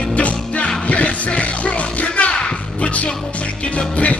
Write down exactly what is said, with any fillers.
Don't die, can't say wrong tonight, but you won't make it a bit.